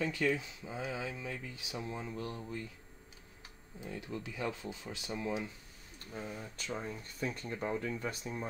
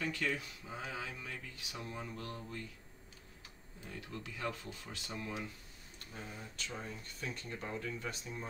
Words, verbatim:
thank you. I, I maybe someone will be. Uh, it will be helpful for someone uh, trying, thinking about investing money.